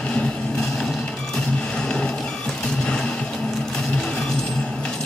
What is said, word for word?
(no speech)